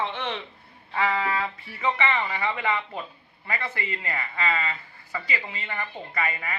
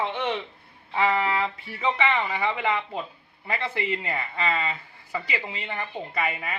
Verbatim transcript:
เอออ่า พี เก้าสิบเก้า นะครับเวลาปลดแมกกาซีนเนี่ยอ่าสังเกตตรงนี้นะครับโป่งไกลนะ